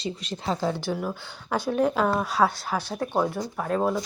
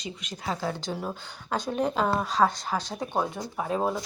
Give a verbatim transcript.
খুশি খুশি থাকার জন্য। আসলে হাস হাসাতে কয়জন পারে বলো